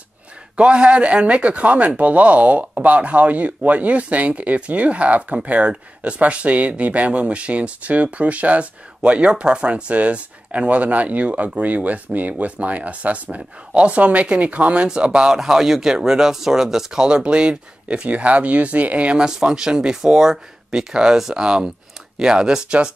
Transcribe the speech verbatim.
Go ahead and make a comment below about how you, what you think if you have compared, especially the Bambu machines to Prusa's, what your preference is, and whether or not you agree with me with my assessment. Also, make any comments about how you get rid of sort of this color bleed if you have used the A M S function before, because um, yeah, this just